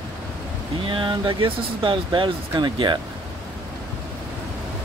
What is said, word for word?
And I guess this is about as bad as it's gonna get.